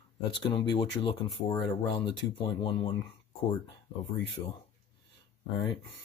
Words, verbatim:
That's going to be what you're looking for at around the two point one one quart of refill. All right.